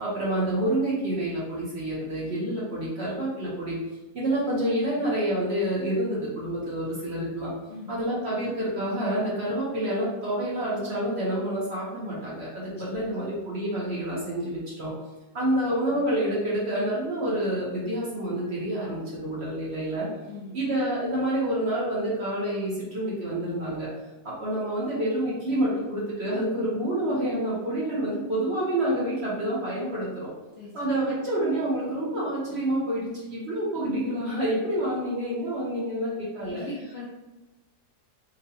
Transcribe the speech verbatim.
அப்புறமா அந்த முருங்கை கீரையில பொடி செய்யறது, எள்ளுல பொடி, கருவேப்பில பொடி இதெல்லாம் கொஞ்சம் இளநறைய வந்து இருந்தது குடும்பத்துல ஒரு சிலருக்குலாம். அதெல்லாம் தவிர்க்கிறதுக்காக அந்த கருவேப்பிலையெல்லாம் தொவையலா அரைச்சாலும் தினமும் சாப்பிட மாட்டாங்க. அதுக்கு பதிலா இந்த மாரி பொடி வகைகளா செஞ்சு வச்சுட்டோம். அந்த உணவுகள் எடுக்க எடுக்க நல்ல ஒரு வித்தியாசம் வந்து தெரிய ஆரம்பிச்சது உடல் நிலையில. இத இந்த மாரி ஒரு நாள் வந்து காலை சிற்றுண்டிக்கு வந்திருந்தாங்க. அப்ப நம்ம வந்து வெறும் இட்லி மட்டும் குடுத்துட்டு, அதுக்கு ஒரு மூணு வகையான பொடிகள் வந்து பொதுவாவே நாங்க வீட்ல அப்படிதான் பயன்படுத்துறோம். சரி, அத சரி. வச்ச உடனே அவங்களுக்கு ரொம்ப ஆச்சரியமா போயிடுச்சு. "இவ்ளோ பொடிகளா? எப்படி வாங்குனீங்க? எங்க வாங்குனீங்கன்லாம்?" கேட்டாங்க. எப்படி பண்